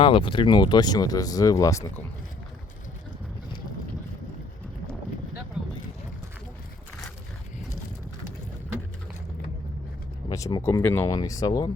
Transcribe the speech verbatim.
але потрібно уточнювати з власником. Бачимо комбінований салон.